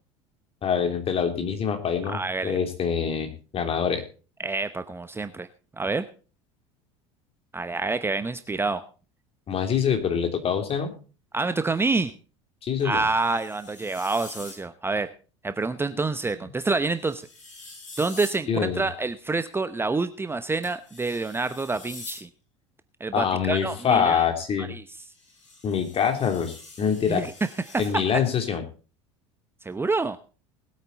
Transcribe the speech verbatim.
A ver, de la ultimísima para irnos, Hágale. este, ganadores. Epa, como siempre. A ver. Hágale, hágale que vengo inspirado. ¿Cómo así, socio? Pero le tocaba a usted, ¿no? Ah, me toca a mí. Sí, socio. Ay, lo ando llevado, socio. A ver, me pregunto entonces, contéstala bien entonces. ¿Dónde se Sí, encuentra socio. el fresco La Última Cena de Leonardo da Vinci? ¿El Ah, muy Vaticano, Milán, fácil. París? Mi casa, socio. No, mentira. En Milán, socio. ¿Seguro?